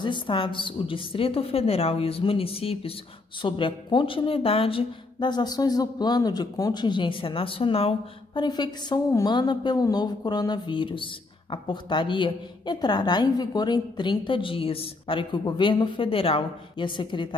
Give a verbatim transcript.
os estados, o Distrito Federal e os municípios sobre a continuidade das ações do Plano de Contingência Nacional para a Infecção Humana pelo novo coronavírus. A portaria entrará em vigor em trinta dias, para que o governo federal e a Secretaria